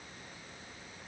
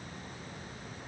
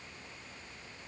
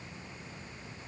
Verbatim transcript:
(no speech)